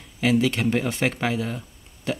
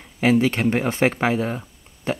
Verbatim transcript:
and they can be affected by the, the